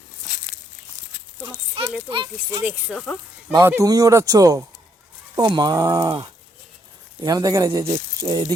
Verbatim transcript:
তোমার ছেলে তুলতেছে দেখছো বাবা, তুমি ওঠাচ্ছ? ও মা, এখানে দেখেন এই যে